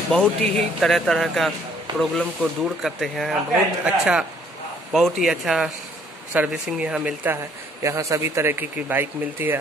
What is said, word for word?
बहुत ही तरह तरह का प्रॉब्लम को दूर करते हैं। बहुत अच्छा बहुत ही अच्छा सर्विसिंग यहाँ मिलता है। यहाँ सभी तरह की बाइक मिलती है।